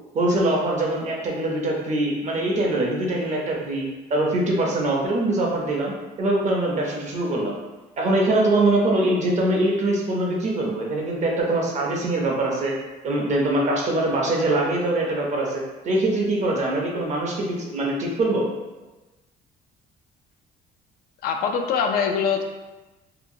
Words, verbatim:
Wholesale offer, যেমন একটা kilo দুইটা ফ্রি, মানে এই টাইপের আর কি, দুইটা কিলো একটা ফ্রি, তারপর ফিফটি পার্সেন্ট অফ, এরকম কিছু অফার দিলাম। এভাবে করে আমরা ব্যবসাটা শুরু করলাম। এখন এখানে তোমার মনে করো যেহেতু আমরা ইলেকট্রনিক্স পণ্য বিক্রি করবো, এখানে কিন্তু একটা তোমার সার্ভিসিং এর ব্যাপার আছে, দেন তোমার কাস্টমার বাসায় যে লাগিয়ে দেওয়ার একটা ব্যাপার আছে। তো এই ক্ষেত্রে কি করা যায়, আমরা কি কোনো মানুষকে মানে ঠিক করবো? আপাতত আমরা এগুলো